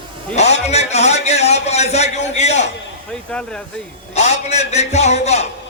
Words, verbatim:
आपने कहा कि आप ऐसा क्यों किया? सही चल रहा, सही। आपने देखा होगा